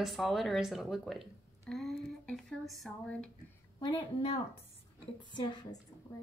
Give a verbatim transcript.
A solid or is it a liquid? Uh, it feels solid. When it melts, it's surface liquid.